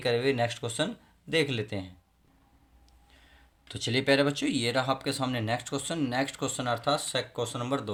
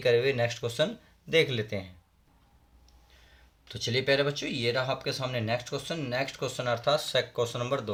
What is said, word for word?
करे हुए next question देख लेते हैं। तो चलिए प्यारे बच्चों, ये रहा आपके सामने नेक्स्ट क्वेश्चन। नेक्स्ट क्वेश्चन अर्थात क्वेश्चन नंबर दो।